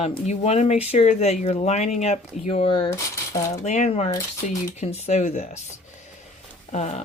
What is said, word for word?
Um, you want to make sure that you're lining up your uh, landmarks so you can sew this. Um,